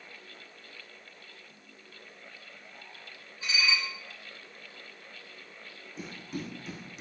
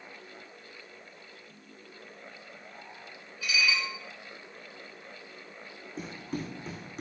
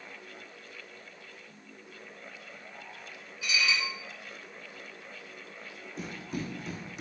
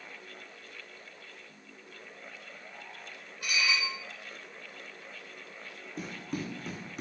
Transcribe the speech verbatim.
(no speech)